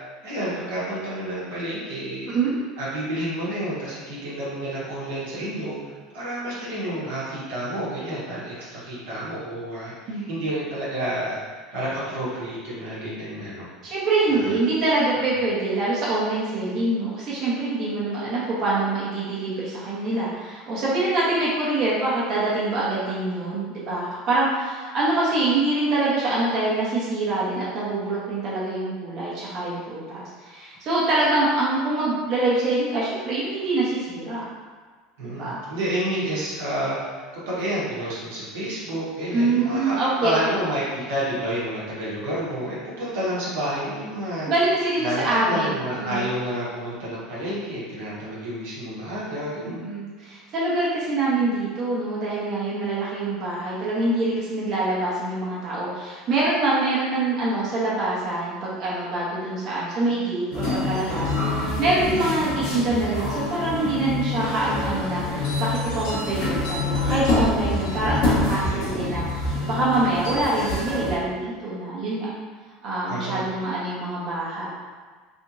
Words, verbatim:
Ayan, pagkapunta mo ng palengke, Mhm. ah, bibilhin mo na yun ta's ititinda mo na lang online sa inyo para mas din yung, ah, kita mo ganyan, parang extra kita mo o, ah, Mhm. hindi rin talaga parang appropriate yung mga ganyan na ano, Siyempre ah hindi, hindi talaga pupuwede lalo sa online selling 'no, kasi siyempre hindi mo naman alam kung paano mo ide-deliver sa kanila. O sabihin na natin may courier, bakit dadating ba agad din 'yun, 'di ba? Parang ano kasi hindi rin talaga siya ano dahil nasisira din at nabubulok rin talaga yung gulay tsaka yung prutas. So talagang ang kung magla-live selling ka siyempre yung hindi nasisira, 'di mm. ba? Hindi, I mean is, ah, kapag ayan pinost mo sa Facebook ganyan, yung mga Hmm, okey, kapitbahay mo okey. makikita 'di ba, yung mga taga-lugar mo, eh, pupunta lang sa bahay mo, yung mga Bale kasi dito sa lalakad lang, amin yung mga mm. ayaw na pumunta ng palengke, tinatamad gumising ng maaga, gano'n. Mm. Sa lugar kasi namin dito 'no, dahil nga 'yun malalaki yung bahay, talagang hindi rin kasi naglalabasan yung mga tao. Meron man meron man ano sa labasan 'pag ano bago dun sa ano, sa may gate or pagkalabas, meron din mga nagtitinda na rin. So, parang hindi na rin siya kaano-ano na bakit ko pa magbebenta 'di ba? Kahit online din parang ang hassle din na baka mamaya wala rin bumili lalo dito na 'yun nga, ah, Oo. masyadong maano yung mga baha.